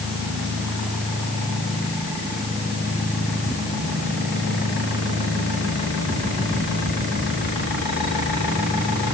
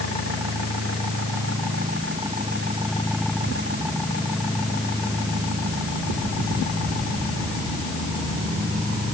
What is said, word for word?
(no speech)